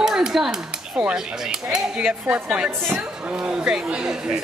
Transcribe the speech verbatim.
Four is done. Four. You get four points. Great.